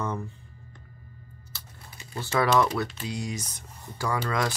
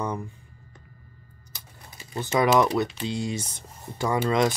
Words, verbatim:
Um, we'll start out with these Donruss